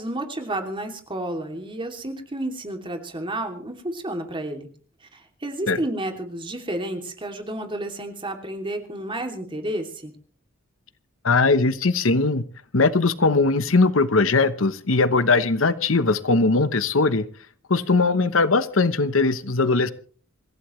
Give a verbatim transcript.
desmotivado na escola e eu sinto que o ensino tradicional não funciona para ele. Existem Certo. métodos diferentes que ajudam adolescentes a aprender com mais interesse? Ah, existe sim. Métodos como o ensino por projetos e abordagens ativas, como o Montessori, costumam aumentar bastante o interesse dos adolescentes.